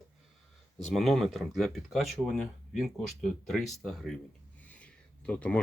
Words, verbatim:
з манометром для підкачування. Він коштує триста гривень. Тобто